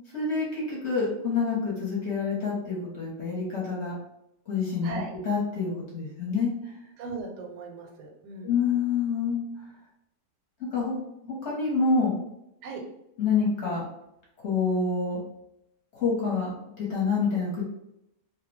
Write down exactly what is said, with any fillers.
それで結局、こう長く続けられたっていうことは、やっぱやり方がご自身に合っはい。てたっていうことですよね。そうだと思います。ううーん。ん。なんか、ほ他にもはい。何かこう、効果が出たなみたいなぐ